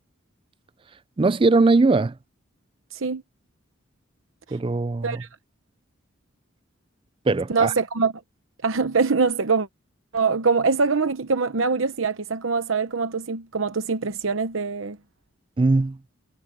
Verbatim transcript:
No, si era una ayuda, Sí, pero, pero pero, no ah, sé cómo, ah, pero no sé cómo, como, como- eso como que, que como me da curiosidad, quizás como saber como tus, im- como tus impresiones de, mm.